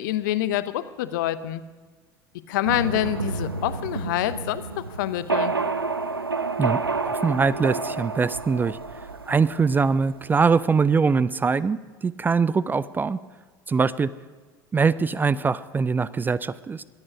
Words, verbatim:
ihnen weniger Druck bedeuten. Wie kann man denn diese Offenheit sonst noch vermitteln? Nun, Offenheit lässt sich am besten durch einfühlsame, klare Formulierungen zeigen, die keinen Druck aufbauen. Zum Beispiel, meld dich einfach, wenn dir nach Gesellschaft ist.